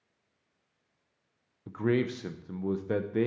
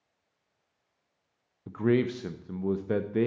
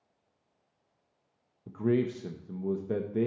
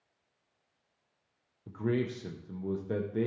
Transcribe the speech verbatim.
A grave symptom was that they